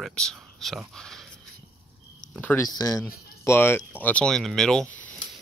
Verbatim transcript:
ribs. So they're pretty thin, but that's only in the middle.